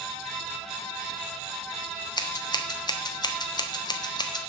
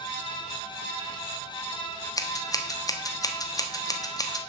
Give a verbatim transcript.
(no speech)